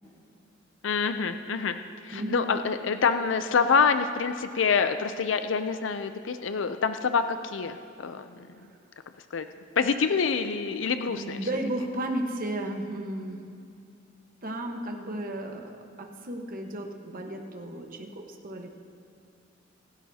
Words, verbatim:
Мгм, мгм. Ну, а, э, э, там слова, они, в принципе, просто я я не знаю эту песню. Э, там слова какие? Эм, как это сказать? Позитивные или или грустные Дай всё-таки? бог памяти, м, там как бы отсылка идёт к балету Чайковского или